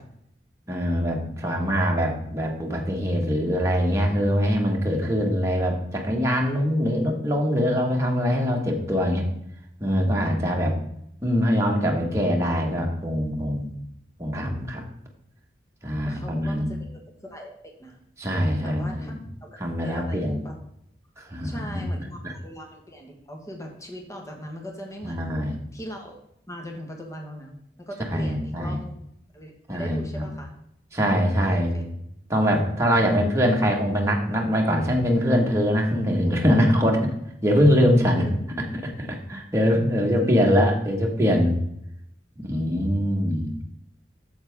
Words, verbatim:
เออแบบสามารถแบบแบบอุบัติเหตุหรืออะไรเงี้ยคือไม่ให้มันเกิดขึ้นอะไรแบบจักรยานล้มหรือรถล้มหรือเราไปทำอะไรให้เราเจ็บตัวเงี้ยเออก็อาจจะแบบอืมถ้าย้อนกลับไปแก้ได้ก็คงคงคงทำครับอ่าแต่เขาประมาณ น่าจะมีระบบ side effect นะใช่ใช่แบบว่าใช่ถ้าเราแบบทำไปใช้อะไรแล้วเปลี่ยน ปุ๊บแบบใช่เหมือนความเวลามันเปลี่ยนแล้วคือแบบชีวิตต่อจากนั้นมันก็จะไม่เหใช่มือนที่เรามาจนถึงปัจจุบันแล้วนะมันก็ใช่จะเปลี่ยนอีกใช่รอบใช่ได้ดูครับ ใช่ปะคะใช่ใช่ side effect ต้องแบบถ้าเราอยากเป็นเพื่อนใครคงเป็นนัดนัดไว้ก่อนฉันเป็นเพื่อนเธอนะในอนาคตอย่าเพิ่งลืมฉันเดี๋ยวเดี๋ยวจะเปลี่ยนแล้วเดี๋ยวจะเปลี่ยนอืม